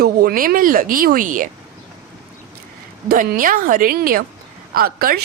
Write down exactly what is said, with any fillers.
डोने में लगी हुई है। धन्या हरिण्य आकर्षक